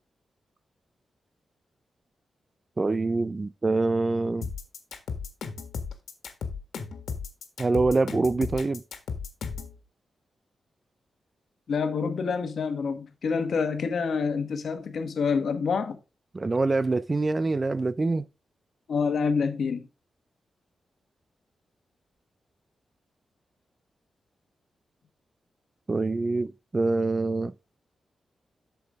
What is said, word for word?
طيب آه، هل هو لاعب أوروبي طيب؟ لاعب أوروبي؟ لا مش لاعب أوروبي. كده أنت كده أنت سألت كام سؤال؟ أربعة. اللي هو لاعب لاتيني، يعني لاعب لاتيني. أه لاعب لاتيني. طيب آه،